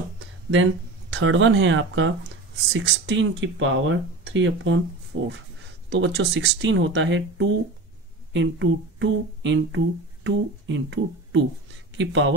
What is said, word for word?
Then third one है आपका sixteen की पावर थ्री अपॉन फोर। तो बच्चों सिक्सटीन होता है two into two into two into two की पावर